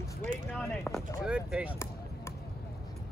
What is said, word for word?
Waiting on it. Good patience.